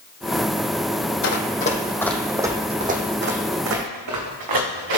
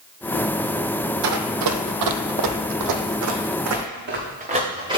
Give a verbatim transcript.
(no speech)